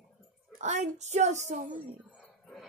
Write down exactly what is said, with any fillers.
I just saw you.